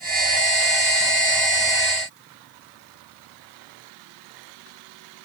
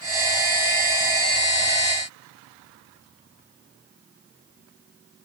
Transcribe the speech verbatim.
(no speech)